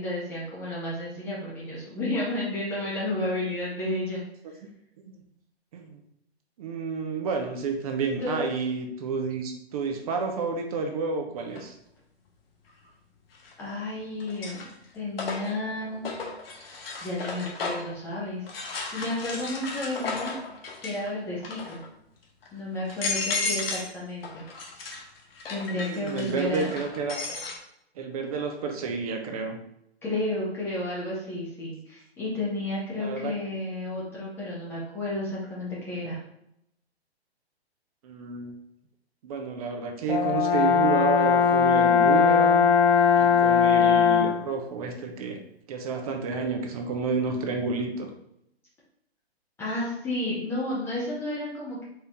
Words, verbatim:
la decían como la más sencilla porque yo sufría aprendiéndome la jugabilidad de ella. Mm, bueno, sí, también. Ah, Tú, ¿y tu, dis- tu disparo favorito del juego cuál es? ay, tenía, ya ni me recuerdo, ¿sabes? Me acuerdo mucho de uno que era verdecito. No me acuerdo qué hacía exactamente. Tendría que Mm, el volver verde a, creo que era, el verde los perseguía, creo. creo, creo, algo así, sí. Y tenía, La creo verdad, que otro, pero no me acuerdo exactamente qué era. mm, bueno, la verdad que con los que yo jugaba era con el boomerang y con el rojo, este que, que hace bastante daño, que son como de unos triangulitos. Ah, sí, no, no, esos no eran como